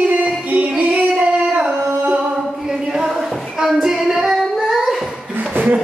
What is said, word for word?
느낌이